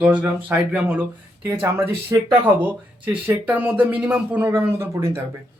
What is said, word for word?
দশ গ্রাম ষাট গ্রাম হলো, ঠিক আছে। আমরা যে শেকটা খাবো সেই শেকটার মধ্যে মিনিমাম পনেরো গ্রামের মতো প্রোটিন থাকবে।